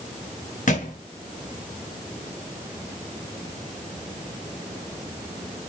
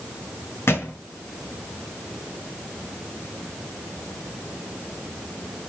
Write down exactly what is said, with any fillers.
(no speech)